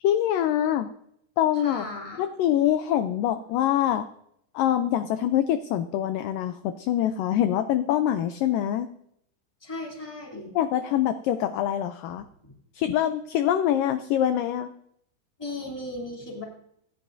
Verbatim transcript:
พี่เมียตองค่อ่ะเมื่อะกี้เห็นบอกว่าเอ่ออยากจะทำธุรกิจส่วนตัวในอนาคตใช่ไหมคะเห็นว่าเป็นเป้าหมายใช่ไหมใช่ใช่อยากจะทำแบบเกี่ยวกับอะไรเหรอคะคิดว่าคิดว่างไหมอ่ะคิดไว้ไหมอ่ะมีมีมีคิดไว้